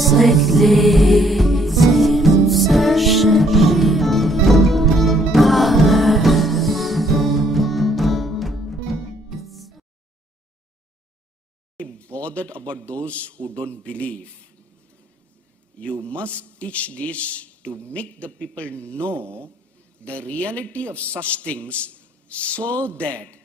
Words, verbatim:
Like lazy obsession, colors. Be bothered about those who don't believe. You must teach this to make the people know the reality of such things, so that